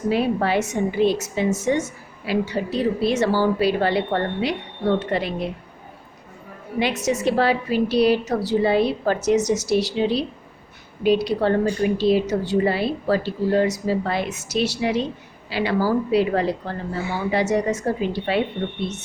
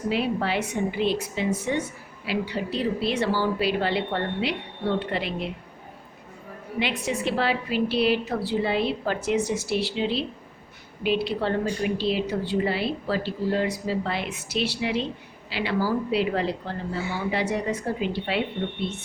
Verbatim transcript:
में bye sundry expenses and thirty rupees amount paid वाले column में नोट करेंगे। नेक्स्ट इसके बाद twenty eighth of July purchase stationery, date के कॉलम में twenty eighth of July, particulars में bye stationery and amount paid वाले कॉलम में अमाउंट आ जाएगा इसका ट्वेंटी फाइव रुपीज़।